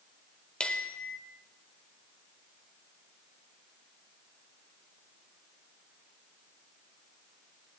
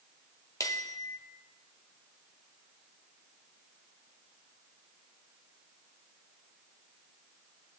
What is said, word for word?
(no speech)